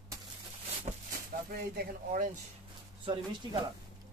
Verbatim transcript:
তারপরে এই দেখেন অরেঞ্জ সরি মিষ্টি কালার